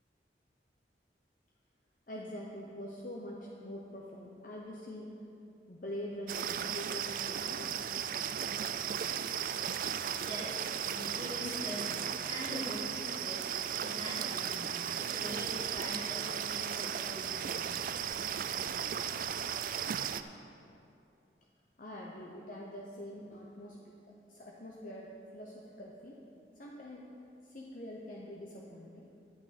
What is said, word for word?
Exactly, it was so much more profound. Have you seen Blade Runner twenty forty-nine? Yes, the film is stunning, and the music is great. It has a very fantastic cinematography. I agree, it had the same atmosphere, atmosphere philosophical feel. Sometimes sequel can be disappointing.